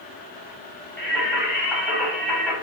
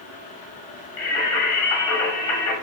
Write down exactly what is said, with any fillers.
(no speech)